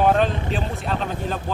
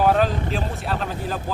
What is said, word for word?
Oral dia mesti akan menjelaskan